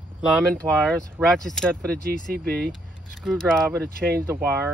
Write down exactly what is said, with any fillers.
lineman pliers, ratchet set for the G C B, screwdriver to change the wire,